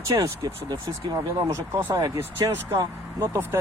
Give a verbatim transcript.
ciężkie przede wszystkim, a wiadomo, że kosa jak jest ciężka, no to wtedy